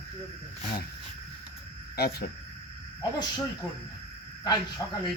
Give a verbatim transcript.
হ্যাঁ আচ্ছা অবশ্যই করুন, কাল সকালে